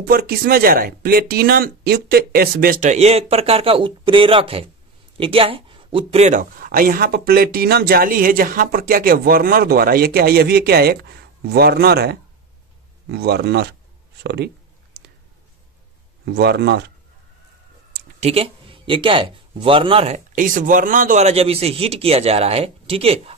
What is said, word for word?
ऊपर किसमें जा रहा है, प्लेटिनम युक्त एस्बेस्टर। ये एक प्रकार का उत्प्रेरक है, ये क्या है, उत्प्रेरक। और यहाँ पर प्लेटिनम जाली है जहां पर क्या क्या वर्नर द्वारा, ये क्या है, ये भी क्या है, एक वर्नर है, वर्नर सॉरी वर्नर, ठीक है, ये क्या है, वर्नर है। इस वर्नर द्वारा जब इसे हीट किया जा रहा है, ठीक है,